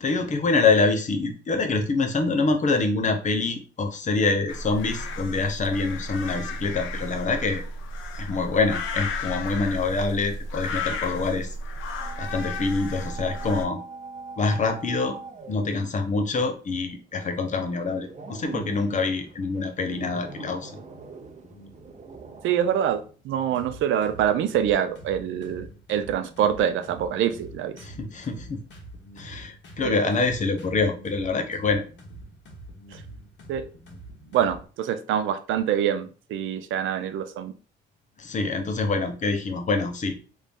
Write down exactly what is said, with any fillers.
Te digo que es buena la de la bici. Y ahora que lo estoy pensando, no me acuerdo de ninguna peli o serie de zombies donde haya alguien usando una bicicleta, pero la verdad que es muy buena. Es como muy maniobrable, te podés meter por lugares bastante finitos, o sea, es como vas rápido, no te cansas mucho y es recontra maniobrable. No sé por qué nunca vi en ninguna peli nada que la usen. Sí, es verdad. No, no suele haber. Para mí sería el, el transporte de las apocalipsis, la bici. Creo que a nadie se le ocurrió, pero la verdad que es bueno. Sí. Bueno, entonces estamos bastante bien si llegan a venir los zombies. Sí, entonces bueno, ¿qué dijimos? Bueno, sí,